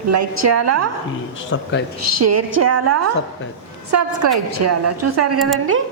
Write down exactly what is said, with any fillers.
Like చేయాలా, subscribe share చేయాలా, subscribe subscribe చేయాలా. చూసారు కదండి.